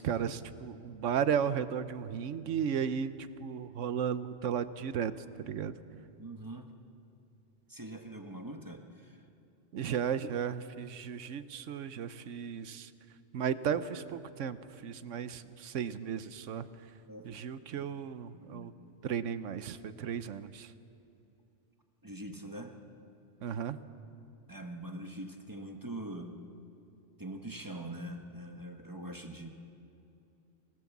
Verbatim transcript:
caras, tipo, o bar é ao redor de um ringue e aí, tipo, rola luta lá direto, tá ligado? Uhum. Você já fez alguma luta? Já, já fiz jiu-jitsu, já fiz. Muay Thai eu fiz pouco tempo, fiz mais seis meses só. Jiu que eu, eu treinei mais, foi três anos. Jiu-jitsu, né? Aham. É, mano, jiu-jitsu que tem muito, tem muito chão, né? É, Eu, eu gosto de,